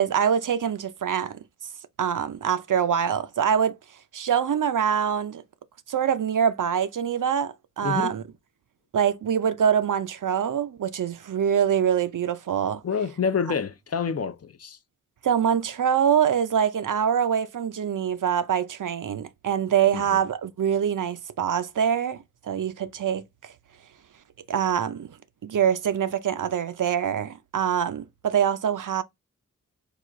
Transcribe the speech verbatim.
is I would take him to France um, after a while. So I would show him around sort of nearby Geneva. Mm-hmm. Um, like we would go to Montreux, which is really, really beautiful. Well, never been. Tell me more, please. So Montreux is like an hour away from Geneva by train, and they have mm-hmm. really nice spas there. So you could take um, your significant other there. Um, but they also have